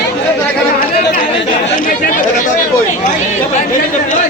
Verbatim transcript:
Thank you.